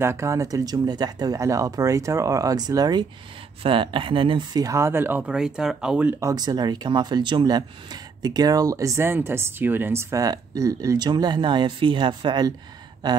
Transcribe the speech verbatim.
إذا كانت الجملة تحتوي على operator or auxiliary فإحنا ننفي هذا ال operator أو ال auxiliary. كما في الجملة the girl isn't a student، فالجملة هنا فيها فعل